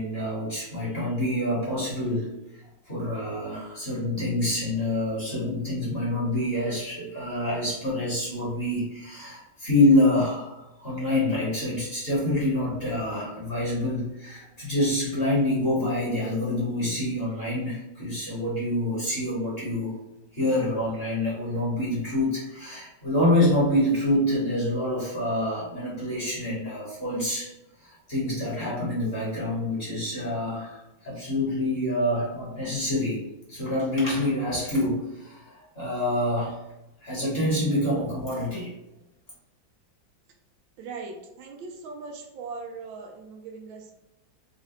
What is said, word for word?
and uh, which might not be uh, possible for uh, certain things, and uh, certain things might not be as uh, as per as what we feel uh, online, right? So it's, it's definitely not uh, advisable to just blindly go by the algorithm we see online, because what you see or what you hear online will not be the truth, will always not be the truth. There's a lot of uh, manipulation and uh, false things that happen in the background, which is uh, absolutely uh, not necessary. So that brings me to ask you, uh, has attention become a commodity? Right. Thank you so much for uh, you know giving us